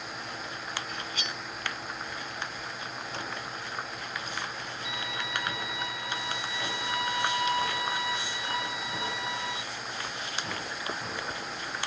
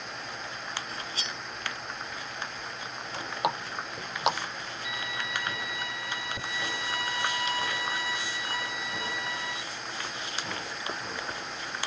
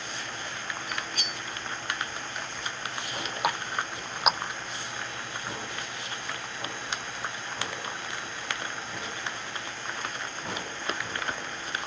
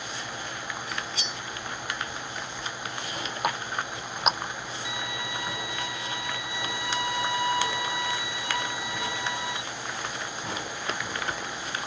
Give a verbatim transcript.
(no speech)